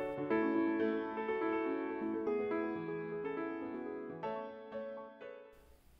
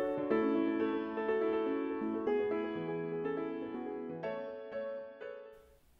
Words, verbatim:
(no speech)